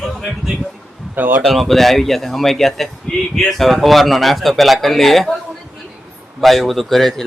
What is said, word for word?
તો હોટલમાં બધા આવી ગયા છે, અમે ગયા છે. હવે સવારનો નાસ્તો પેલા કરી લઈએ, બાયું બધું ઘરેથી